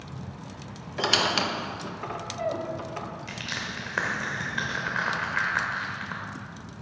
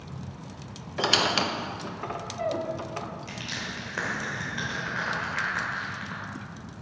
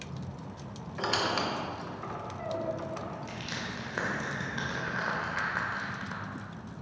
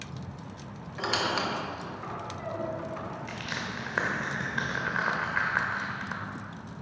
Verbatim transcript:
(no speech)